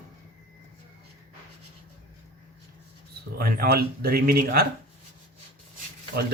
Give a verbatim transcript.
So and all the remaining are